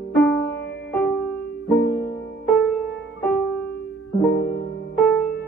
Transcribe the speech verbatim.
(no speech)